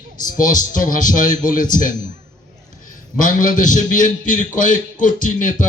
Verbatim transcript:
স্পষ্ট ভাষায় বলেছেন, বাংলাদেশে বিএনপির কয়েক কোটি নেতা